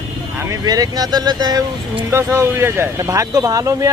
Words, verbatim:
আমি ব্রেক না ধরলে তো হুন্ডা সহ উড়ে যায়। ভাগ্য ভালো মেয়ে